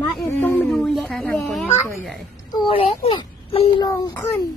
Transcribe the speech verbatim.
มาเอ็มต้องมาดูเล็กแล้วตัวเล็กเนี่ยมันลงขึ้น